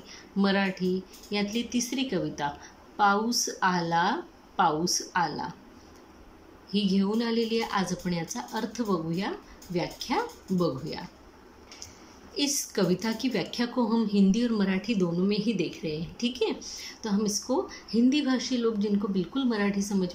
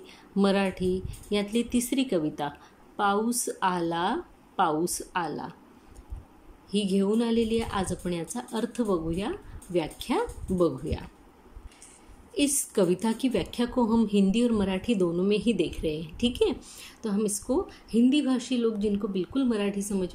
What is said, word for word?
मराठी यातली तिसरी कविता पाऊस आला पाऊस आला ही घेऊन आलेली आहे. आज आपण याचा अर्थ बघूया, व्याख्या बघूया. इस कविता की व्याख्या को हम हिंदी और मराठी दोनों में ही देख रहे हैं, ठीक है. तो हम इसको हिंदी भाषी लोग जिनको बिल्कुल मराठी समझ